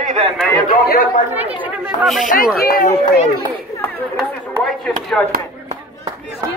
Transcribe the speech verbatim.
Hey then, man, don't yeah. judge my judgment. Sure. Thank you. No problem. This is righteous judgment.